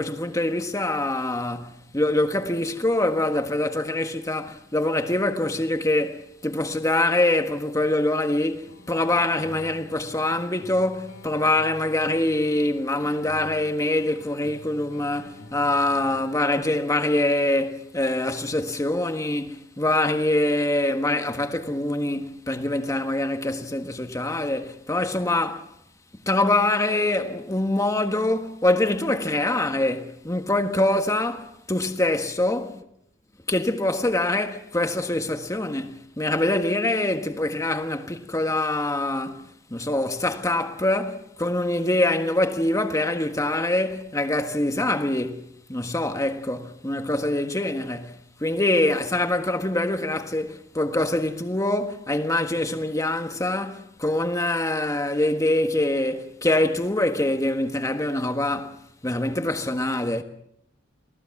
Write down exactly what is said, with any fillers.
questo punto di vista lo, lo capisco, e guarda, per la tua crescita lavorativa il consiglio che ti posso dare è proprio quello allora di provare a rimanere in questo ambito, provare magari a mandare email, curriculum a varie, varie eh, associazioni, varie, varie, a parte comuni, per diventare magari anche assistente sociale, però insomma trovare un modo o addirittura creare un qualcosa tu stesso che ti possa dare questa soddisfazione. Mi verrebbe da dire, ti puoi creare una piccola, non so, startup con un'idea innovativa per aiutare ragazzi disabili, non so, ecco, una cosa del genere. Quindi sarebbe ancora più bello crearsi qualcosa di tuo, a immagine e somiglianza, con uh, le idee che, che hai tu, e che diventerebbe una roba veramente personale.